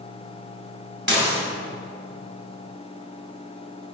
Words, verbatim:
(no speech)